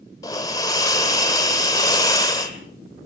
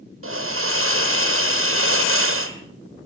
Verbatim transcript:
(no speech)